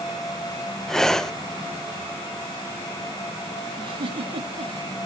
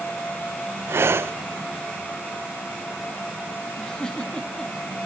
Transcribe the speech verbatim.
(no speech)